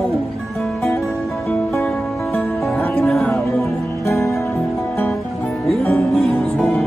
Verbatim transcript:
I can